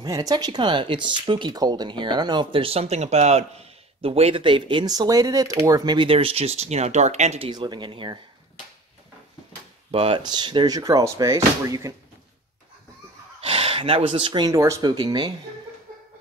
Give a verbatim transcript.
Man, it's actually kind of, it's spooky cold in here. I don't know if there's something about the way that they've insulated it, or if maybe there's just, you know, dark entities living in here. But there's your crawl space where you can... And that was the screen door spooking me.